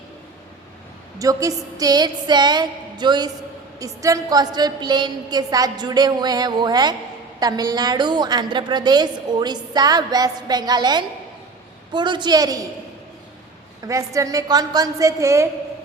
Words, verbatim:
जो कि स्टेट्स हैं जो इस ईस्टर्न कोस्टल प्लेन के साथ जुड़े हुए हैं वो है Tamil Nadu, Andhra Pradesh, Orissa, waste Bengal and Puducherry. Western में कौन कौन से थे?